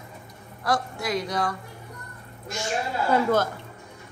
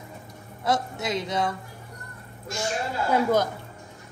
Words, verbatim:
Oh, there you go. Time to what?